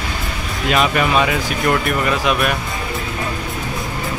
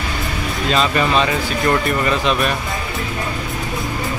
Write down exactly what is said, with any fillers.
यहाँ पे हमारे सिक्योरिटी वगैरह सब है।